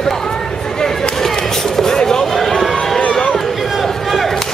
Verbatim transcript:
There you go.